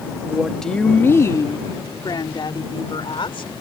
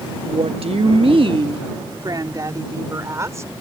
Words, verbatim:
"What do you mean?" Granddaddy Beaver asked.